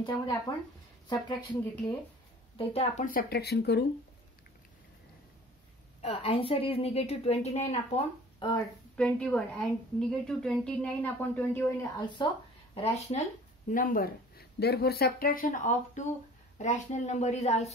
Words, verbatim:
याच्यामध्ये आपण सबट्रॅक्शन घेतली आहे, तर इथे आपण सबट्रॅक्शन करू. Answer is negative twenty nine upon twenty one and negative twenty nine upon twenty one also rational number. Therefore, subtraction of two rational number is also